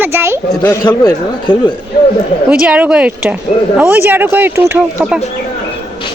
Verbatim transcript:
যাই এটা খেলবে এটা খেলবে ওই যে আরো কয়েকটা ওই যে আরো কয়েকটা উঠাও পাপা